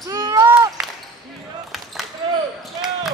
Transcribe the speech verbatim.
是啊。